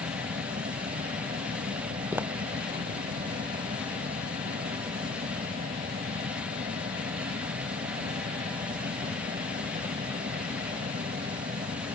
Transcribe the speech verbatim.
(no speech)